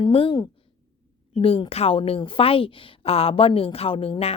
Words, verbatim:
มึงหนึ่งข้าวหนึ่งไฟอ่าบ่หนึ่งข้าวหนึ่งน้